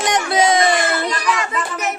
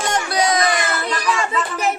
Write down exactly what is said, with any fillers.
Love you.